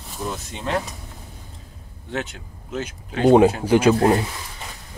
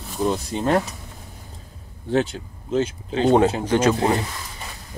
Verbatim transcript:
grosime. zece, doisprezece, treisprezece bune, zece bune.